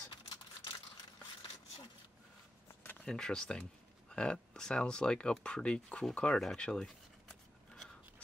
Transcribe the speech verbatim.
Interesting. That sounds like a pretty cool card, actually.